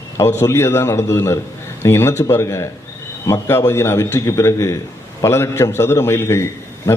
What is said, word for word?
அவர் சொல்லியதான் நடந்ததுன்னாரு. நீங்கள் நினச்சி பாருங்கள், மக்காவை நான் வெற்றிக்கு பிறகு பல லட்சம் சதுர மைல்கள்